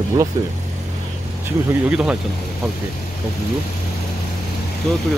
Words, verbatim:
몰랐어요. 지금 저기 여기도 하나 있잖아. 바로 뒤에. 저 블루. 저쪽에